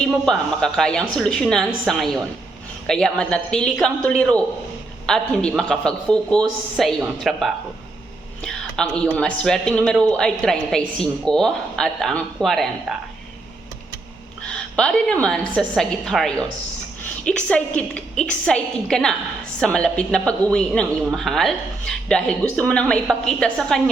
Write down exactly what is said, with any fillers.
Hindi mo pa makakayang solusyonan sa ngayon. Kaya manatili kang tuliro at hindi makapag-focus sa iyong trabaho. Ang iyong maswerteng numero ay thirty-five at ang forty. Para naman sa Sagittarius, excited, excited ka na sa malapit na pag-uwi ng iyong mahal dahil gusto mo nang maipakita sa kanya